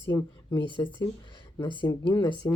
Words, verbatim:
сім місяців, на сім днів, на сім